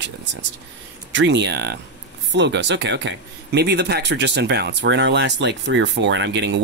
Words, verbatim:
Incensed. Dreamia. Flogos. Okay, okay. Maybe the packs are just in balance. We're in our last, like, three or four, and I'm getting